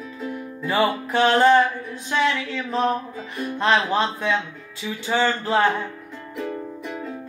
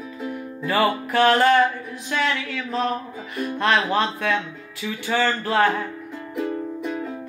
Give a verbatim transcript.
No colors anymore, I want them to turn black.